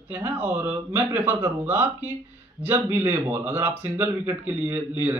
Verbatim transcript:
हैं। और मैं प्रेफर करूंगा कि जब भी ले बॉल, अगर आप सिंगल विकेट के लिए ले रहे